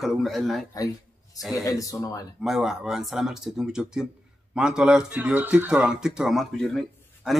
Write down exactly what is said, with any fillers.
kale u macelnahay ay iska xil Soomaaliya ma waa waan salaam halka dadku joogtiin maanta walaal video TikTok aan TikTok maanta ku jirnay